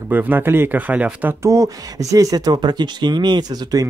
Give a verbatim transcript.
в наклейках а-ля в тату. Здесь этого практически не имеется, зато имеется